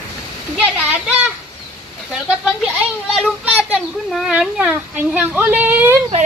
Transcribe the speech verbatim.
Dia dah ada. Kalau kau panggil aing lalu lompatan gunanya. Aing yang ulin.